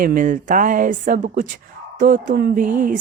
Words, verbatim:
मिलता है सब कुछ तो तुम भी